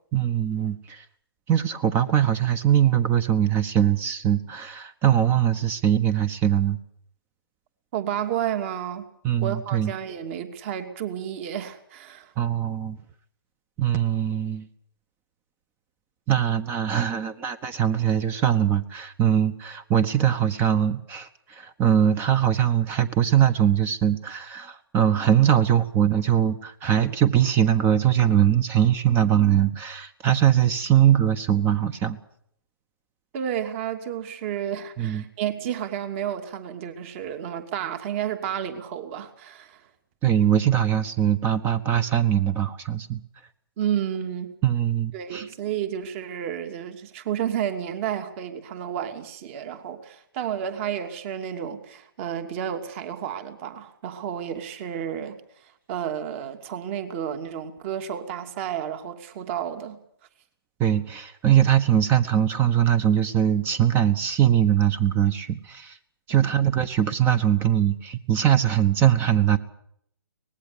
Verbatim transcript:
嗯，听说丑八怪好像还是另一个歌手给他写的词，但我忘了是谁给他写的了。好八怪吗？我嗯，对，好像也没太注意耶。哦，嗯，那那那那想不起来就算了吧。嗯，我记得好像，嗯，他好像还不是那种就是，嗯，很早就火的，就还就比起那个周杰伦、陈奕迅那帮人，他算是新歌手吧，好像。对，他就是嗯。年纪好像没有他们就是那么大，他应该是八零后吧。对，我记得好像是八八八三年的吧，好像是。嗯，嗯对，所以就是就是出生的年代会比他们晚一些，然后，但我觉得他也是那种呃比较有才华的吧，然后也是呃从那个那种歌手大赛啊，然后出道的。对，而且他挺擅长创作那种就是情感细腻的那种歌曲，就他的歌曲不是那种给你一下子很震撼的那